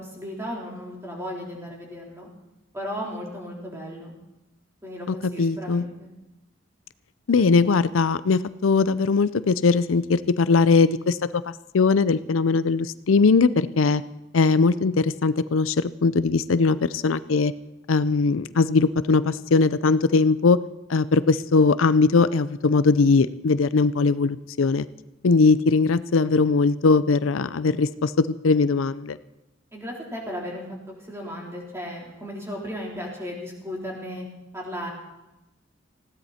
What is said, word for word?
possibilità non ho avuto la voglia di andare a vederlo, però molto molto bello, quindi lo Ho consiglio capito. sicuramente. Bene, guarda, mi ha fatto davvero molto piacere sentirti parlare di questa tua passione, del fenomeno dello streaming, perché è molto interessante conoscere il punto di vista di una persona che, ehm, ha sviluppato una passione da tanto tempo, ehm, per questo ambito e ha avuto modo di vederne un po' l'evoluzione. Quindi ti ringrazio davvero molto per aver risposto a tutte le mie domande. E grazie a te per avermi fatto queste domande, cioè, come dicevo prima, mi piace discuterne, parlarne.